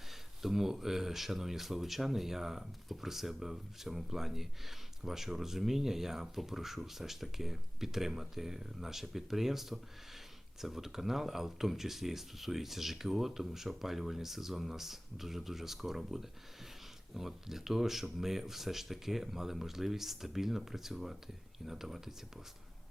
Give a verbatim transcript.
Тому, шановні словучани, я попросив би в цьому плані вашого розуміння. Я попрошу все ж таки підтримати наше підприємство. Це водоканал, але в тому числі і стосується ЖКО, тому що опалювальний сезон у нас дуже-дуже скоро буде. От, для того, щоб ми все ж таки мали можливість стабільно працювати і надавати ці послуги.